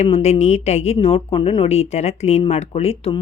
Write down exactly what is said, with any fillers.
ಮುಂದೆ ನೀಟಾಗಿ ನೋಡಿಕೊಂಡು ನೋಡಿ ಈ ಥರ ಕ್ಲೀನ್ ಮಾಡ್ಕೊಳ್ಳಿ. ತುಂಬ